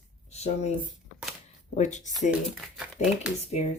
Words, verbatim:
Show me what you see. Thank you, Spirit.